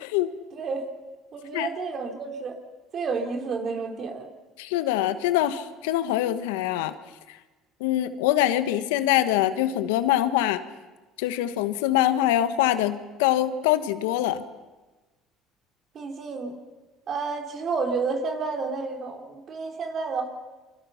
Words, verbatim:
对，我觉得这种就是最有意思的那种点。是的，真的好真的好有才啊！嗯，我感觉比现代的就很多漫画，就是讽刺漫画要画的高高级多了。毕竟，呃，其实我觉得现在的那种，毕竟现在的。